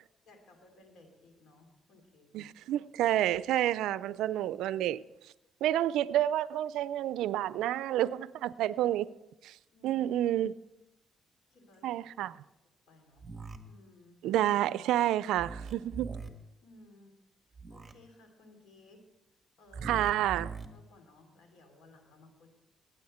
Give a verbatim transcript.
อยากกลับไปเป็นเด็กอีกเนาะคุณคิมใช่ใช่ค่ะมันสนุกตอนเด็กไม่ต้องคิดด้วยว่าต้องใช้เงินกี่บาทหน้าหรือว่าอะไรพวกนี้อืมอืมคิดแล้วใช่ค่ะไปเนาะอืมได้ใช่ค่ะอืมโอเคค่ะคุณกิฟต์เออค่ะวันนี้ก็เท่านี้ก่อนเนาะแล้วเดี๋ยววันหลังเรามาคุย